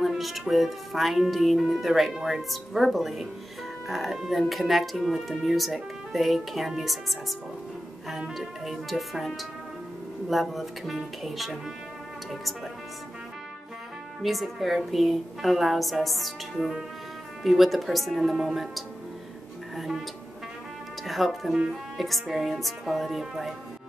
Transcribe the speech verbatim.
challenged with finding the right words verbally, uh, then connecting with the music, they can be successful, and a different level of communication takes place. Music therapy allows us to be with the person in the moment and to help them experience quality of life.